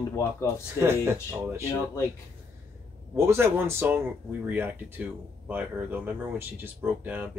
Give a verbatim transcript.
walk off stage. All that you shit. know, like. What was that one song we reacted to by her though? Remember when she just broke down?